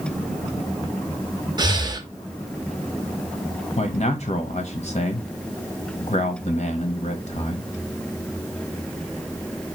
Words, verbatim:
Quite natural, I should say, growled the man in the red tie.